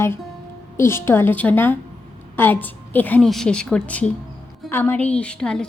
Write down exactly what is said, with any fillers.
আর ইষ্ট আলোচনা আজ এখানেই শেষ করছি। আমার এই ইষ্ট আলোচনা